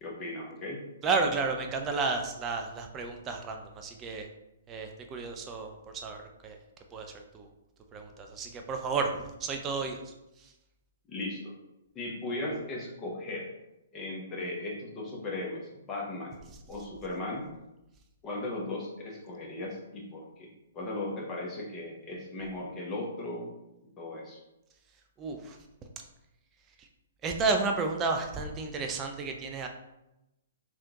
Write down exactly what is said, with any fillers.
¿Qué opinas? ¿Ok? Claro, claro, me encantan las, las, las preguntas random, así que eh, estoy curioso por saber qué, qué puede ser tu, tus preguntas. Así que por favor, soy todo oídos. Listo. Si pudieras escoger entre estos dos superhéroes, Batman o Superman, ¿cuál de los dos escogerías y por qué? ¿Cuál de los dos te parece que es mejor que el otro y todo eso? Uf, esta es una pregunta bastante interesante que tiene